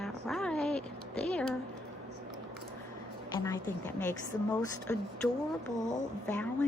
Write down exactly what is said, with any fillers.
right there. And I think that makes the most adorable Valentine.